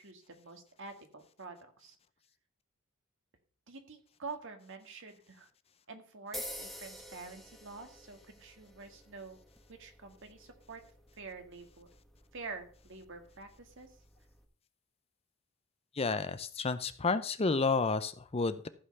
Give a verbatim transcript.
choose the most ethical products. Do you think government should enforce the transparency laws so consumers know which companies support fair labor fair labor practices? Yes, transparency laws would